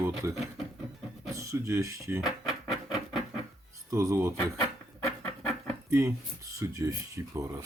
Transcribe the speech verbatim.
złotych, trzydzieści, sto złotych i trzydzieści po raz